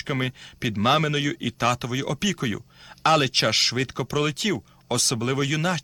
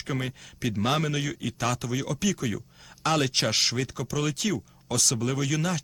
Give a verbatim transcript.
під маминою і татовою опікою. Але час швидко пролетів, особливо юначий.